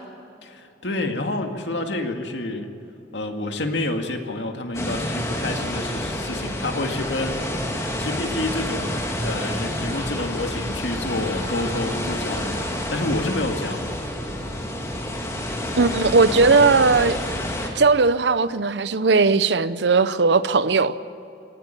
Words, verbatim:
对，然后说到这个，就是呃，我身边有一些朋友，他们遇到一些不开心的事事情，他会去跟 G P T 这种呃人人工智能模型去做沟通做交流，但是我是没有这样。嗯，我觉得交流的话，我可能还是会选择和朋友。